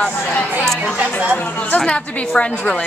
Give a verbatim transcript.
It doesn't have to be friends related.